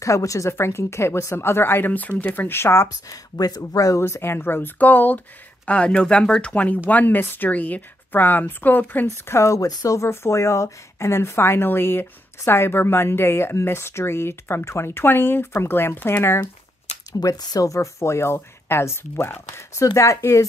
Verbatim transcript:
Co, which is a franking kit with some other items from different shops with rose and rose gold. Uh, November twenty-one mystery from Squirrel Prince Co. with silver foil. And then finally, Cyber Monday mystery from twenty twenty from Glam Planner with silver foil as well. So that is